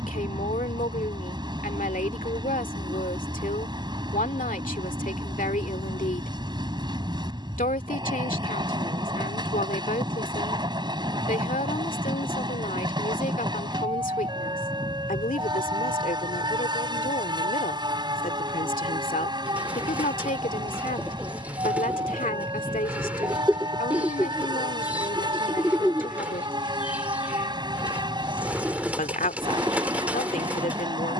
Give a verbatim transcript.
became more and more gloomy, and my lady grew worse and worse, till one night she was taken very ill indeed. Dorothy changed countenance, and, while they both listened, they heard on the stillness of the night music of uncommon sweetness. "I believe that this must open that little golden door in the middle," said the prince to himself. He could not take it in his hand, but let it hang as Daisy stood, only making long as though that he meant her to have it. On the outside, nothing could have been more